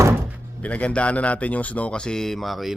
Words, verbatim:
Pinagandaan na natin yung snow kasi mga